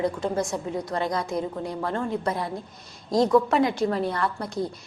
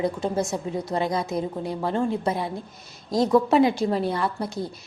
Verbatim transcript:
కుటుంబ సభ్యులు త్వరగా తేరుకునే మనోనిబ్బరాన్ని ఈ గొప్ప నటిమణి ఆత్మకి